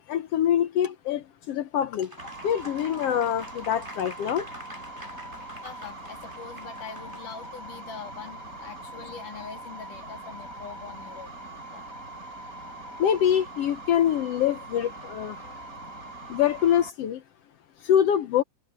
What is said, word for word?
and communicate it to the public. We are doing uh, that right now. Haha, I suppose, but I would love to be the one actually analyzing the data from a probe on Europe. Yeah. Maybe you can live vir- uh, virtuously through the book